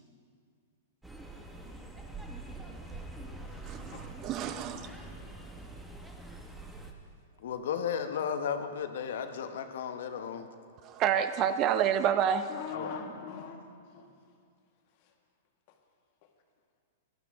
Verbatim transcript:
Well, go ahead, love. Have a good day. I'll jump back on later on. All right. Talk to y'all later. Bye-bye.